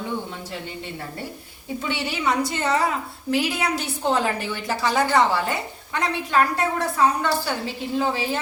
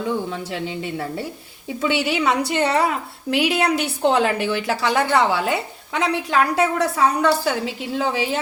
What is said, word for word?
మంచిగా నిండిందండి. ఇప్పుడు ఇది మంచిగా మీడియం తీసుకోవాలండి, ఇట్లా కలర్ రావాలి. మనం ఇట్లా అంటే కూడా సౌండ్ వస్తుంది, మీకు ఇందులో వేయ